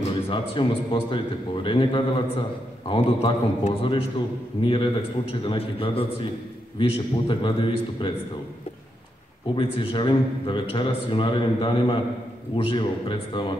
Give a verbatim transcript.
Minorizacijom uspostavite poverenje gledalaca, a onda u takvom pozorištu nije redak slučaj da neki gledalci više puta gledaju istu predstavu. Publici želim da večeras i u narednim danima uživa u predstavama